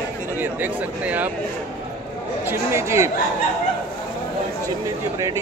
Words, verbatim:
ये देख सकते हैं आप chimney jeep chimney jeep ready